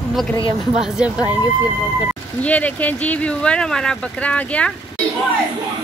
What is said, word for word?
बकरे के हम पास जब आएंगे फिर। ये देखें जी व्यूवर, हमारा बकरा आ गया।